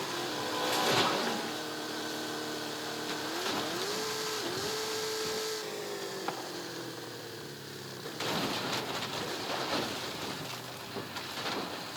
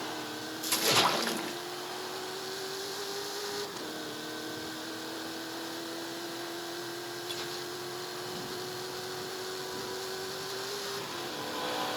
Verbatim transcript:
(no speech)